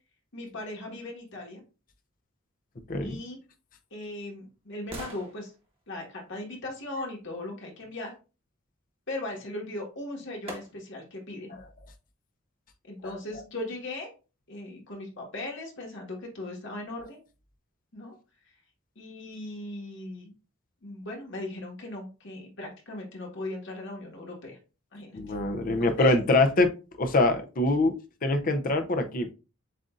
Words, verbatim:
Mi pareja vive en Italia. Okay. Y eh, él me mandó pues la carta de invitación y todo lo que hay que enviar, pero a él se le olvidó un sello en especial que pide. Entonces yo llegué eh, con mis papeles pensando que todo estaba en orden, ¿no? Y bueno, me dijeron que no, que prácticamente no podía entrar a la Unión Europea. Imagínate. Madre mía, pero entraste, o sea, tú tenías que entrar por aquí.